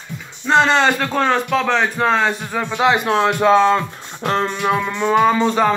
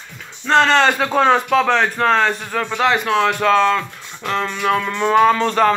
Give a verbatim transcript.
Nē, nē, es neko neesmu pabeidis, nē, es esmu pat aizsnojis. Um, um, um, uzdevums